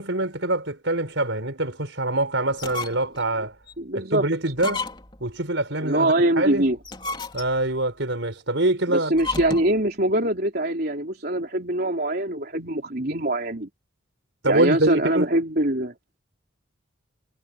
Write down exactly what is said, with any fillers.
فيلم انت كده بتتكلم شبه ان انت بتخش على موقع مثلا اللي هو بتاع التوب بالظبط ريتد ده وتشوف الافلام اللي اللي هو واخده اي ريت ام دي عالي. بي ايوه كده ماشي. طب ايه كده؟ بس مش يعني ايه مش مجرد ريت عالي. يعني بص انا بحب نوع معين وبحب مخرجين معينين. طب قول يعني لي زي مثلا انا كده. بحب ال...